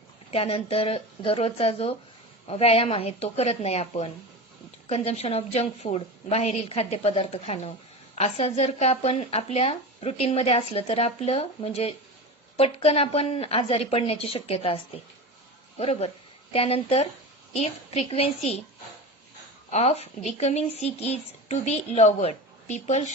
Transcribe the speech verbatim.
त्यानंतर दररोजचा जो व्यायाम आहे तो करत नाही आपण, कन्झम्पशन ऑफ जंक फूड, बाहेरील खाद्यपदार्थ खाणं, असं जर का आपण आपल्या रुटीनमध्ये असलं तर आपलं म्हणजे पटकन आपण आजारी पडण्याची शक्यता असते, बरोबर. त्यानंतर if frequency of becoming six is to be लॉवर्ड, people